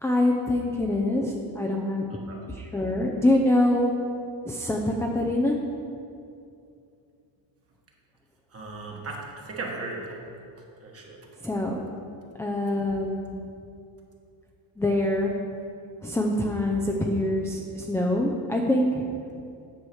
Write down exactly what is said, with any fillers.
I think it is. I don't know. Sure. Do you know Santa Catarina? Um, I, I think I've heard actually. So, um, there sometimes appears snow, I think.